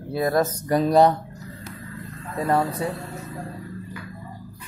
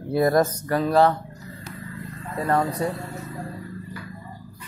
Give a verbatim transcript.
ये रस गंगा के नाम से